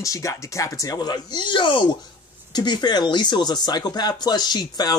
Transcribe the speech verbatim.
she got decapitated. I was like, yo! To be fair, at least it was a psychopath. Plus, she found